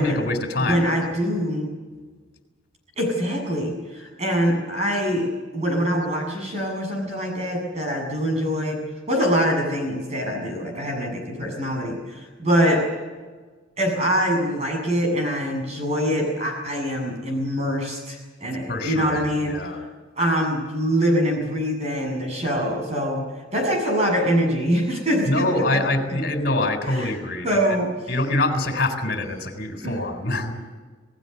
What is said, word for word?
Like a waste of time. when I do exactly. And I when when I watch a show or something like that that I do enjoy, what's a lot of the things that I do, like I have an addictive personality, but if I like it and I enjoy it, I, I am immersed in it. For You know what I sure. mean? Yeah. I'm living and breathing the show. So that takes a lot of energy to No, I, I, do. yeah, no, I totally agree. And, and So you don't, you're not just like half committed. It's like you're full on.